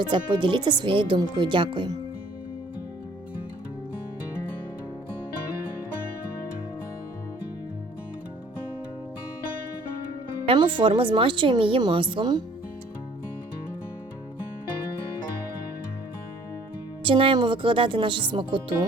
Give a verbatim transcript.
Це поділіться своєю думкою. Дякую. Беремо форму, змащуємо її маслом. Починаємо викладати нашу смакоту.